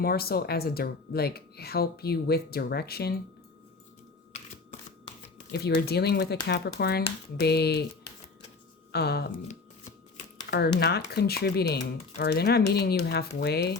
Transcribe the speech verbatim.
more so as a, like, help you with direction. If you are dealing with a Capricorn, they um, are not contributing, or they're not meeting you halfway.